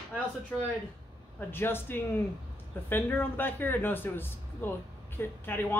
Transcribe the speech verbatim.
I also tried adjusting the fender on the back here. I noticed it was a little cattywampus.